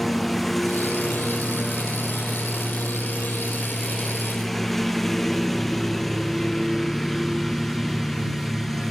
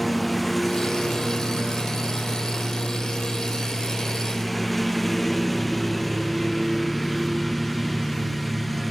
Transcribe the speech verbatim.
(no speech)